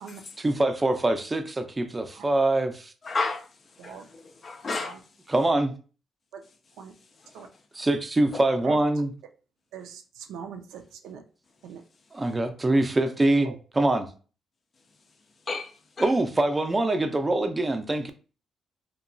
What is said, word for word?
Two, five, four, five, six. I'll keep the five. Come on. Six, two, five, one. There's small ones that's in it. In it. I got three fifty. Come on. Oh, five one one. I get to roll again. Thank you.